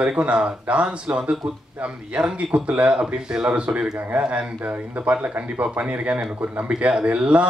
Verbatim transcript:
வரைக்கும் நான் டான்ஸில் வந்து குத் இறங்கி குத்தலை அப்படின்ட்டு எல்லாரும் சொல்லியிருக்காங்க. அண்ட் இந்த பாட்டில் கண்டிப்பாக பண்ணியிருக்கேன்னு எனக்கு ஒரு நம்பிக்கை. அது எல்லாம்